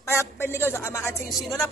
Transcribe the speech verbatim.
bayakubeka ama attention